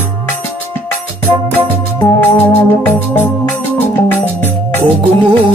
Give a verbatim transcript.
Okumu